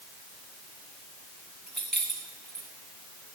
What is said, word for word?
(no speech)